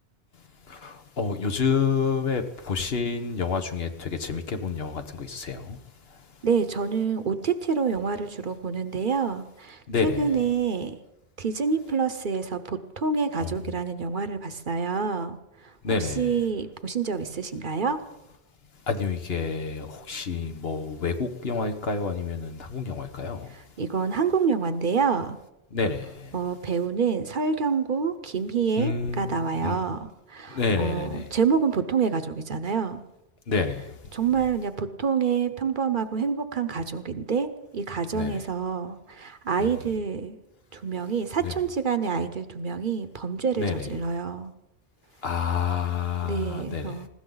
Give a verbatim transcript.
어, 요즘에 보신 영화 중에 되게 재밌게 본 영화 같은 거 있으세요? 네, 저는 오티티로 영화를 주로 보는데요. 네네. 최근에 디즈니 플러스에서 보통의 가족이라는 영화를 봤어요. 네네. 혹시 보신 적 있으신가요? 아니요, 이게 혹시 뭐 외국 영화일까요? 아니면은 한국 영화일까요? 이건 한국 영화인데요. 네네. 어, 배우는 설경구, 김희애가 음, 음. 나와요. 어, 네네네네. 제목은 보통의 가족이잖아요. 네네. 정말 그냥 보통의 평범하고 행복한 가족인데 이 네네. 가정에서 네. 아이들 두 명이 네. 사촌지간의 아이들 두 명이 범죄를 네네. 저질러요. 아, 네, 어, 네네.